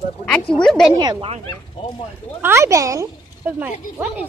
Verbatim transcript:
Actually, we've been here longer. I've been with my. What is